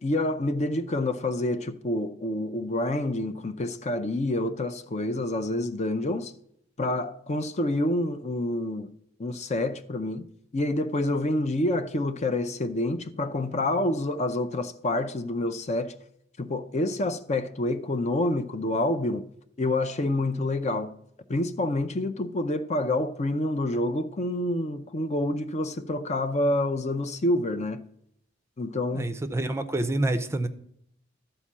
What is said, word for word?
ia me dedicando a fazer, tipo, o, o grinding com pescaria, outras coisas, às vezes dungeons, para construir um, um, um set para mim. E aí depois eu vendia aquilo que era excedente para comprar os, as outras partes do meu set. Tipo, esse aspecto econômico do Albion eu achei muito legal. Principalmente de tu poder pagar o premium do jogo com, com gold que você trocava usando silver, né? É, Então, isso daí é uma coisa inédita, né?